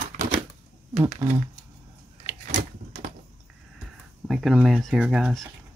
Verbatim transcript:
Mm-mm. Making a mess here, guys.